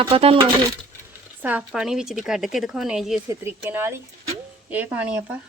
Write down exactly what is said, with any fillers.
ਆਪਾਂ ਤੁਹਾਨੂੰ ਇਹ ਸਾਫ਼ ਪਾਣੀ ਵਿੱਚ ਦੀ ਕੱਢ ਕੇ ਦਿਖਾਉਣੇ ਜੀ ਇਸੇ ਤਰੀਕੇ ਨਾਲ ਹੀ। ਇਹ ਪਾਣੀ ਆਪਾਂ